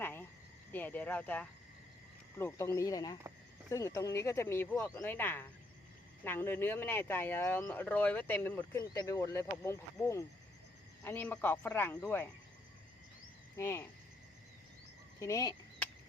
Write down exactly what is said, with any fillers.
ไหนเดี๋ยวเดี๋ยวเราจะปลูกตรงนี้เลยนะซึ่งตรงนี้ก็จะมีพวกน้อยหน่าหนังเนื้อเนื้อไม่แน่ใจโรยไว้เต็มไปหมดขึ้นเต็มไปหมดเลยผักบุ้งผักบุ้งอันนี้มะกอกฝรั่งด้วยนี่ทีนี้